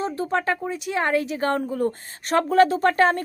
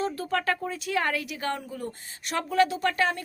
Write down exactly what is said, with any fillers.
দুপাট্টা করেছি আর এই যে গাউনগুলো সবগুলা দুপাট্টা আমি